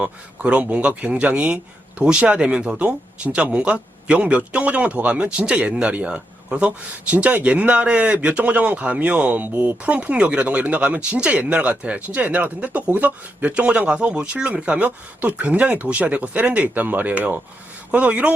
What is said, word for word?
어, 그런 뭔가 굉장히 도시화되면서도 진짜 뭔가 영 몇 정거장만 더 가면 진짜 옛날이야. 그래서 진짜 옛날에 몇 정거장만 가면 뭐 푸른풍역이라던가 이런 데 가면 진짜 옛날 같아. 진짜 옛날 같은데 또 거기서 몇 정거장 가서 뭐 실룸 이렇게 하면 또 굉장히 도시화되고 세련되어 있단 말이에요. 그래서 이런